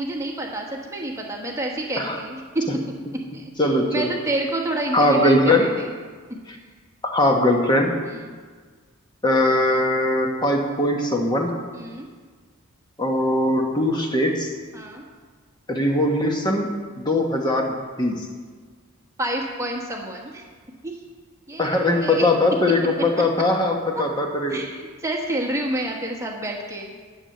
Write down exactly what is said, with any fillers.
मुझे नहीं पता, सच में नहीं पता, मैं तो ऐसे ही कह रही थी। चलो मैं तो चलो। तेरे को थोड़ा हाफ इंटेलिजेंट कह रही गर्लफ्रेंड। थी। Half girlfriend. Five point someone. हम्म। और टू स्टेट्स। हाँ। रिवॉल्यूशन दो हजार बीस। Five point someone. ये अरे पता था तेरे को, पता था, हाँ पता था तेरे को। चेस खेल रही हूँ मैं यहाँ तेरे साथ बैठ के।